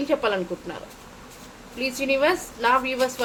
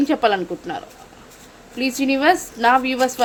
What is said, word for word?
ఏం చెప్పాలనుకుంటున్నారు? Please universe నా వ్యూవర్స్